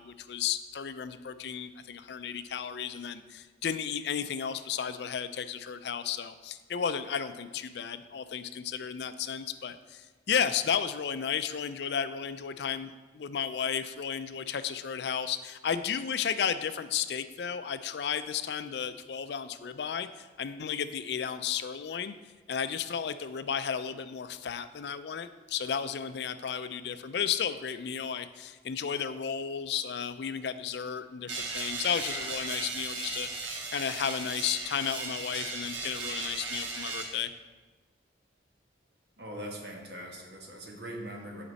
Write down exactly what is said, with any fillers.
which was thirty grams of protein, I think one hundred eighty calories, and then didn't eat anything else besides what I had at Texas Roadhouse. So it wasn't, I don't think, too bad, all things considered in that sense. But yes, that was really nice. Really enjoyed that. Really enjoyed time with my wife. Really enjoyed Texas Roadhouse. I do wish I got a different steak, though. I tried this time the twelve ounce ribeye. I normally get the eight ounce sirloin, and I just felt like the ribeye had a little bit more fat than I wanted. So that was the only thing I probably would do different. But it was still a great meal. I enjoy their rolls. Uh, we even got dessert and different things. That was just a really nice meal, just to kind of have a nice time out with my wife and then get a really nice meal for my birthday. Oh, that's fantastic. That's, that's a great memory.